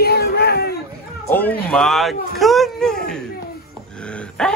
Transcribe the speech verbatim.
Oh my goodness.